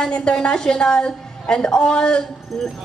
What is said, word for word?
International and all